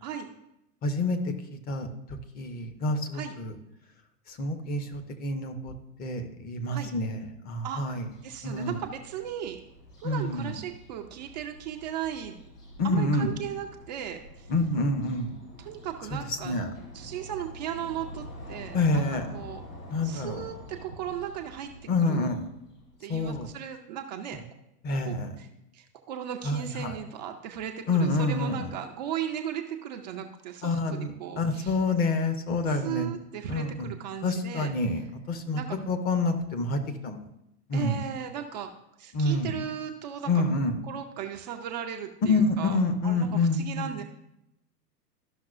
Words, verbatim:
はい。初めて聞いた時がすごはい。くすごく印象的に残っていまはい。すね。あ、あ、はい。ですよね。なんかうん。別に、普うんう段クラん。シック聴いてる聴いてない、うんあんまりうん。関係なくて、うんうんうん。とにかくそうなんか、ですね。辻井さんのピアノの音って、なんかええ。こう、スーなんだろう。って心の中に入ってうんくるっうんうん。て言いますか、そそれなんかね、こう。えこう、え。心の琴線はいはい。にバーって触れてくる、うんうそれもなんんうん。か強引に触れてくるんじゃなくて、ソフあトにこう、あ、そうね、そうだよね。スーって触れてくるうんうん。確か感じで、に。私全なんかく分かんなくても入ってきたもん。うん。ええ、なんか、聞いてうん。るとなんかうんうん。心が揺さぶられるっていううんうか、んうあれなんか不んうんうん。思議なんで